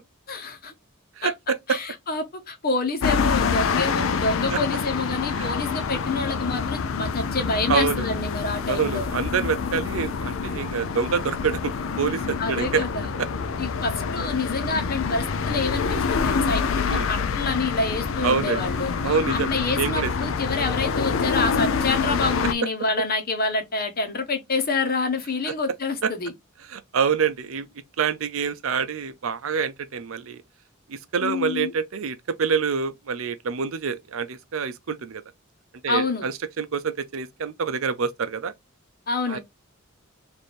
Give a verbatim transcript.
పాపం పోలీసేమో దొంగ పోలీసేమో గాని పోలీస్‌గా పెట్టినోళ్ళకి మాత్రం మ చచ్చే అవును. భయమేస్తదండి మరి ఆ అవును. టైంలో. అందరూ వెతకాలి. అంటే ఇంగ దొంగ దొరకడు. పోలీస్ అదే ఎతకడు. కదా! మీకు ఫస్టు నిజంగా అట్లాంటి పరిస్థితుల్లో ఏమనిపించిందో తెలుసా? ఇట్లా మంటలని ఇలా ఏస్తూ అవునండి. ఉండేవాళ్ళు. అవును. అట్లా నిజమే. నేను కూడా ఏసినప్పుడు చివర ఎవరైతే వచ్చారో ఆ సచ్చానురా బాబు నేనివాళ నాకివాళ టె టెండర్ పెట్టేసారురా అనే ఫీలింగొచ్చేస్తది. అవునండి. ఇ ఇట్లాంటి గేమ్స్ ఆడి బాగా ఎంటర్‌టైన్ మళ్ళీ ఇసుకలో మళ్ళీ హ్మ్. ఏంటంటే ఇటుక పిల్లలు మళ్ళీ ఇట్లా ముందు జే అంటే ఇసుక ఇసుకుంటుంది గదా! అంటే అవును. కన్‌స్ట్రక్షన్ కోసం తెచ్చిన ఇసుకంతా ఒక దగ్గర పోస్తారు గదా! ఆ అవును.